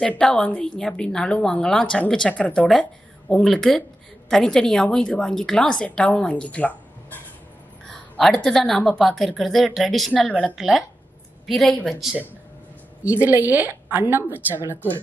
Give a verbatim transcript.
செட்டாக வாங்குறீங்க அப்படின்னாலும் வாங்கலாம். சங்கு சக்கரத்தோட உங்களுக்கு தனித்தனியாகவும் இது வாங்கிக்கலாம், செட்டாகவும் வாங்கிக்கலாம். அடுத்ததான் நாம் பார்க்க இருக்கிறது ட்ரெடிஷ்னல் விளக்கில் பிறை வச்சு, இதுலேயே அன்னம் வச்ச விளக்கு இருக்குது.